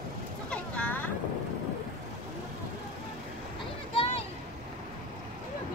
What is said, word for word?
Sakay ka?